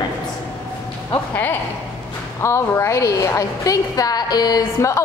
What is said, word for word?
Okay. Alrighty, I think that is, mo oh,